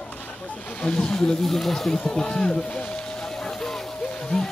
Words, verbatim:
À l'issue de la deuxième manche qualificative,